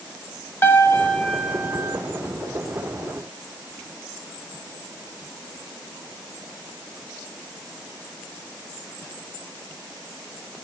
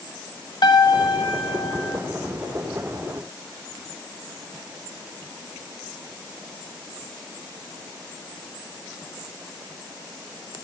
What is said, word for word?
(no speech)